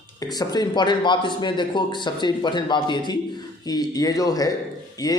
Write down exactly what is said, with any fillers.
एक सबसे इम्पॉर्टेंट बात इसमें देखो, सबसे इम्पॉर्टेंट बात ये थी कि ये जो है ये